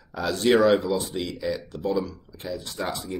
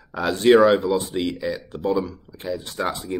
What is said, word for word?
Uh, zero velocity at the bottom, okay, as it starts to get